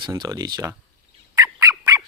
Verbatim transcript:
身走离家。